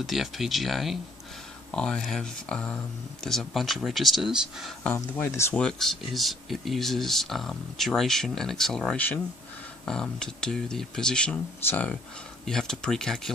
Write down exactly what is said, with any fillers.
With the F P G A, I have um, there's a bunch of registers. Um, the way this works is it uses um, duration and acceleration um, to do the position. So you have to pre-calculate